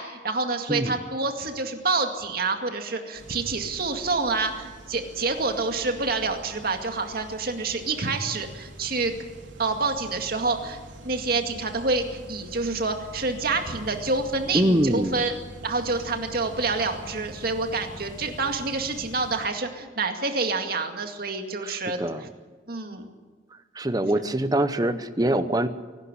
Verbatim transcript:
然后呢，所以他多次就是报警啊，或者是提起诉讼啊，结结果都是不了了之吧，就好像就甚至是一开始去呃报警的时候，那些警察都会以就是说是家庭的纠纷、内部纠纷，嗯、然后就他们就不了了之，所以我感觉这当时那个事情闹得还是蛮沸沸扬扬的，所以就是，是嗯，是的，我其实当时也有关。